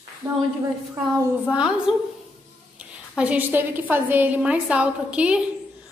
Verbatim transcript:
da onde vai ficar o vaso. A gente teve que fazer ele mais alto aqui,